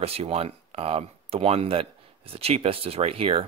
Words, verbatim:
you want. Um, the one that is the cheapest is right here.